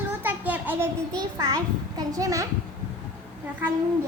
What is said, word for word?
รู้จักเกม Identity ไฟว์ กันใช่ไหมเดี๋ยวคันเดี๋ยว